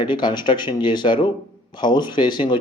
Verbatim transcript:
Construction చేశారు. House facing